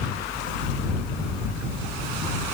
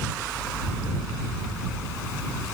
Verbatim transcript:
(no speech)